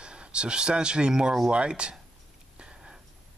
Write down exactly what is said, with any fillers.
substantially more white,